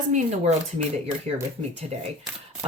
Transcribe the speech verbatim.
It does mean the world to me that you're here with me today.